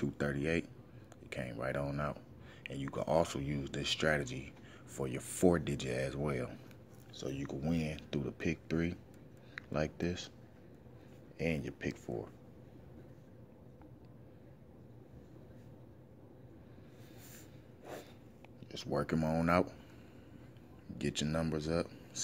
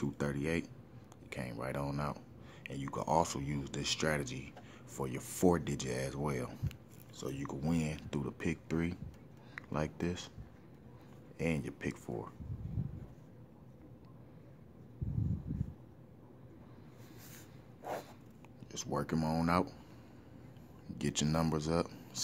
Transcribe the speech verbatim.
through thirty-eight. It came right on out. And you can also use this strategy for your four digit as well. So you can win through the pick three like this and your pick four. Just work them on out. Get your numbers up.